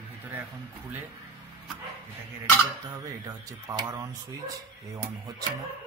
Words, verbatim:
ভিতরে এখন খুলে এটাকে রেডি করতে হবে। এটা হচ্ছে পাওয়ার অন সুইচ, এই অন হচ্ছে না।